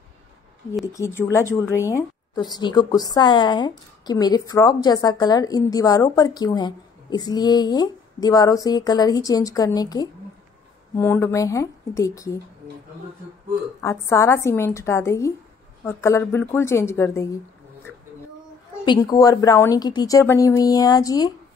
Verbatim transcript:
ये देखिए झूला झूल रही हैं। तो श्री को गुस्सा आया है कि मेरे फ्रॉक जैसा कलर इन दीवारों पर क्यों है, इसलिए ये दीवारों से ये कलर ही चेंज करने के मूड में है। देखिए आज सारा सीमेंट हटा देगी और कलर बिल्कुल चेंज कर देगी। पिंकू और ब्राउनी की टीचर बनी हुई हैं आज ये।